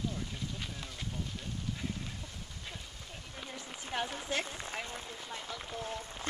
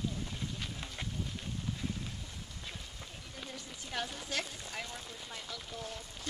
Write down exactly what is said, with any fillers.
I've been here since two thousand six. I work with my uncle